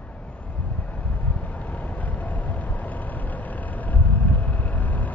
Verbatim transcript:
(no speech)